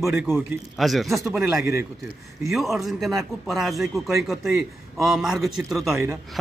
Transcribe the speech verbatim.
बढेको हो कि हजुर जस्तो पनि लागिरहेको थियो। यो अर्जेन्टिनाको पराजयको कहीँ कतै मार्गचित्र त होइन।